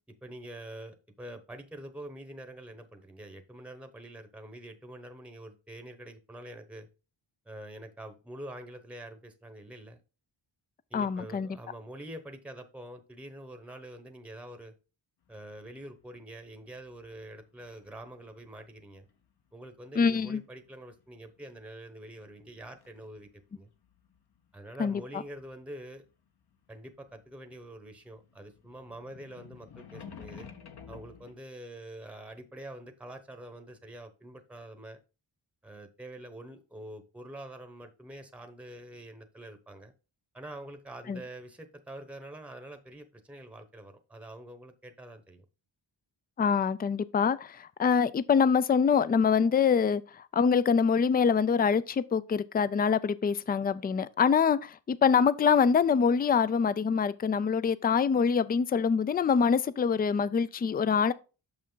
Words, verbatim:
இப்ப நீங்க இப்ப படிக்கிறது போக மீதி நேரங்கள்ல என்ன பண்றீங்க? எட்டு மணி நேரம் தான் பள்ளியில இருக்காங்க. மீதி எட்டு மணி நேரமும் நீங்க ஒரு தேநீர் கடைக்கு போனாலும் எனக்கு அ எனக்கு அ முழு ஆங்கிலத்தில யாரும் பேசுறாங்க இல்லைல்ல. நீங்க இப்ப ஆமா, கண்டிப்பா. ஆமா மொழியே படிக்காதப்போ, திடீர்னு ஒரு நாள் வந்து நீங்க ஏதாவது ஒரு அ வெளியூர் போறீங்க. எங்கேயாவது ஒரு இடத்துல கிராமங்கள்ல போய் மாட்டிக்கிறீங்க. உங்களுக்கு வந்து நீங்க மொழி ம். படிக்கலங்கிற பட்சத்துல நீங்க எப்படி அந்த நிலையிலேருந்து வெளிய வருவீங்க? யார்ட்ட என்ன உதவி கேட்பீங்க? அதனால கண்டிப்பா. மொழிங்கிறது வந்து கண்டிப்பா கத்துக்க வேண்டிய ஒரு விஷயம். அது சும்மா மமதையில வந்து மக்கள் பேசக்கூடியது. அவங்களுக்கு வந்து அ அடிப்படையா வந்து கலாச்சாரம் வந்து சரியா பின்பற்றாம, அ தேவையில்ல ஒன் ஒ பொருளாதாரம் மட்டுமே சார்ந்து எண்ணத்துல இருப்பாங்க. ஆனா, அவங்களுக்கு அந்த கண் விஷயத்த தவிர்க்கிறதுனால, அதனால பெரிய பிரச்சனைகள் வாழ்க்கையில வரும். அது அவங்கவங்களுக்கு கேட்டா தான் தெரியும். ஆ கண்டிப்பா. அ இப்ப நம்ம சொன்னோம். நம்ம வந்து அவங்களுக்கு அந்த மொழி மேல வந்து ஒரு அலட்சிய போக்கு இருக்கு. அதனால அப்படி பேசுறாங்க அப்படின்னு. ஆனா, இப்ப நமக்கெல்லாம் வந்து அந்த மொழி ஆர்வம் அதிகமா இருக்கு. நம்மளுடைய தாய்மொழி அப்படின்னு சொல்லும்போதே நம்ம மனசுக்குள்ள ஒரு மகிழ்ச்சி, ஒரு ஆன